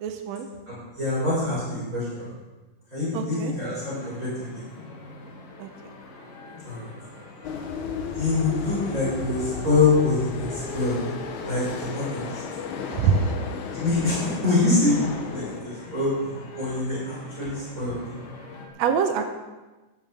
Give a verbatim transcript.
This one. Um, yeah, I'm about to ask you a question. Can you, do you think Okay. I answered it objectively? Okay. Alright. You look like you spoiled with this girl. Like, be honest. When you say you look like you spoiled, or you were actually spoiled. I was ac-